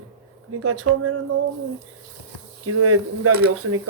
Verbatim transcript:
그러니까 처음에는 너무 기도에 응답이 없으니까